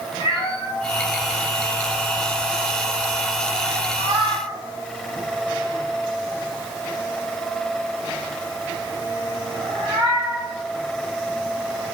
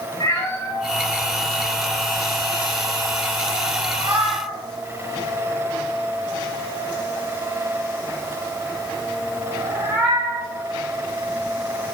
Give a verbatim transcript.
(no speech)